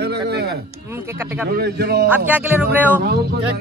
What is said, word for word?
Cake कटेगा। अब क्या के लिए रुक रहे हो?